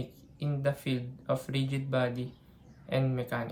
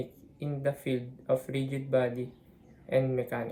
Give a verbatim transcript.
in the field of rigid body and mechanics.